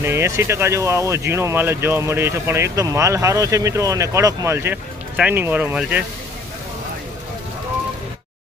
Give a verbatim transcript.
અને એંસી ટકા જેવો આવો ઝીણો માલ જ જોવા મળી છે, પણ એકદમ માલ સારો છે મિત્રો અને કડક માલ છે, શાઇનિંગ વાળો માલ છે।